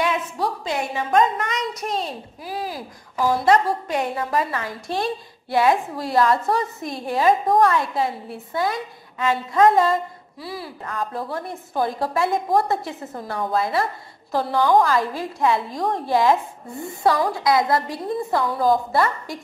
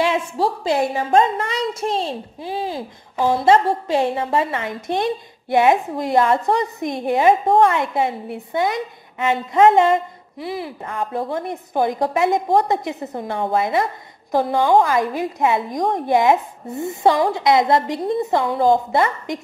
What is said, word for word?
Yes, book page number nineteen. Hmm. On the book page number nineteen, yes, we also see here two icons, listen and color. Hmm. आप लोगों ने इस story को पहले बहुत अच्छे से सुना हुआ है ना? So now I will tell you, yes, sound as a beginning sound of the picture.